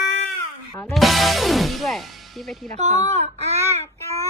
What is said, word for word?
เอาเริ่มชี้ด้วยชี้ไปทีละคำ